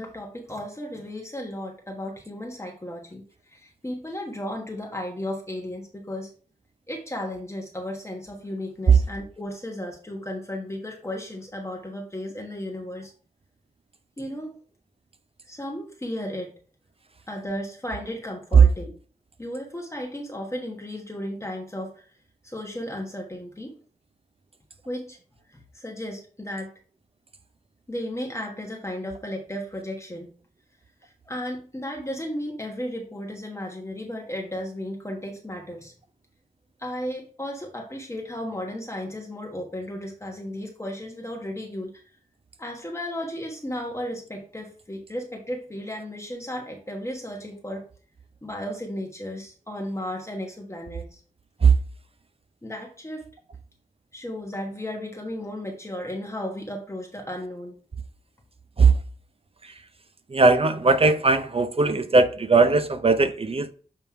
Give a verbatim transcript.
The topic also reveals a lot about human psychology. People are drawn to the idea of aliens because it challenges our sense of uniqueness and forces us to confront bigger questions about our place in the universe. You know, some fear it, others find it comforting. U F O sightings often increase during times of social uncertainty, which suggests that they may act as a kind of collective projection. And that doesn't mean every report is imaginary, but it does mean context matters. I also appreciate how modern science is more open to discussing these questions without ridicule. Astrobiology is now a respected, fi- respected field, and missions are actively searching for biosignatures on Mars and exoplanets. That shift shows that we are becoming more mature in how we approach the unknown. Yeah, you know, what I find hopeful is that regardless of whether aliens